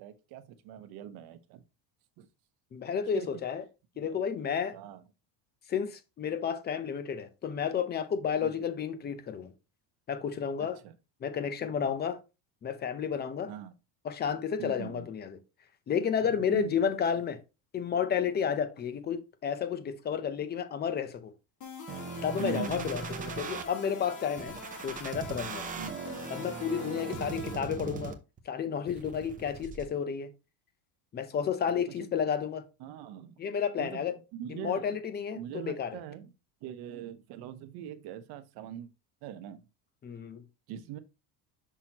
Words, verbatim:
है कि क्या सच में रियल में है क्या? मैंने तो ये सोचा है कि देखो भाई, मैं हाँ सिंस मेरे पास टाइम लिमिटेड है तो मैं तो अपने आप को बायोलॉजिकल बीइंग ट्रीट करूंगा। मैं खुश रहूंगा, अच्छा मैं कनेक्शन बनाऊंगा, मैं फैमिली बनाऊंगा हाँ और शांति से चला जाऊंगा दुनिया से। लेकिन अगर मेरे जीवन काल में इमॉर्टैलिटी आ जाती है कि कोई ऐसा कुछ डिस्कवर कर ले कि मैं अमर रह सकूं, तब मैं जाऊंगा फिलॉसफी, क्योंकि अब मेरे पास टाइम है सोचने का, समझने का। अब मैं पूरी दुनिया की सारी किताबें पढ़ूंगा, सारी नॉलेज लूंगा कि क्या चीज़ कैसे हो रही है। मैं सौ सौ साल एक चीज़ पे लगा दूंगा। हाँ ये मेरा प्लान है। अगर मुझे इमॉर्टैलिटी नहीं है मुझे तो बेकार लगता है। है कि फिलोसफी एक ऐसा समंदर है ना हम्म जिसमें